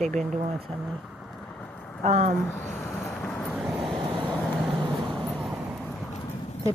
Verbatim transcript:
they've been doing to me. Um,